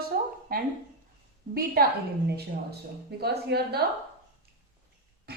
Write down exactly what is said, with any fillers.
also and beta elimination also, because here the